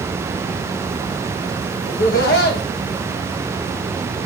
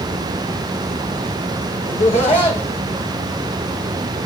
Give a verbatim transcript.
(no speech)